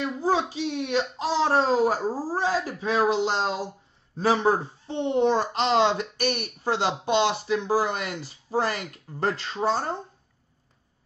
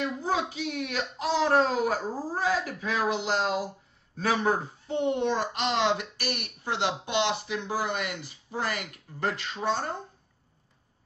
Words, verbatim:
Rookie auto red parallel, numbered four of eight for the Boston Bruins, Frank Vatrano.